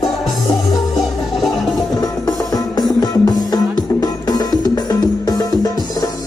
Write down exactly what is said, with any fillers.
(no speech)